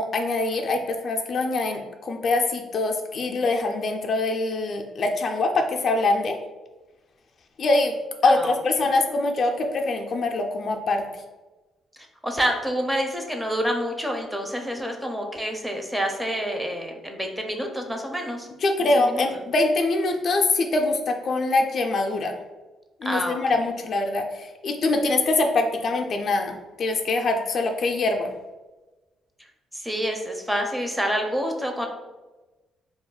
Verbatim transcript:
añadir, hay personas que lo añaden con pedacitos y lo dejan dentro de la changua para que se ablande. Y hay otras personas como yo que prefieren comerlo como aparte. O sea, tú me dices que no dura mucho, entonces eso es como que se, se hace eh, en veinte minutos más o menos. Yo creo, en veinte minutos si te gusta con la yema dura. No ah, se demora okay. mucho, la verdad. Y tú no tienes que hacer prácticamente nada. Tienes que dejar solo que hierva. Sí, es, es fácil, sal al gusto. Con...